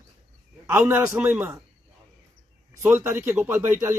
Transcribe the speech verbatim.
આવનારા સમયમાં સોળ તારીખે ગોપાલભાઈ ઇટાલિયા